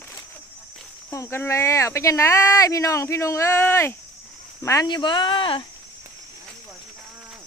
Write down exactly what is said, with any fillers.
หอมกันแล้วไปยังได้พี่น้องพี่น้องเอ้ยมันอยู่บ่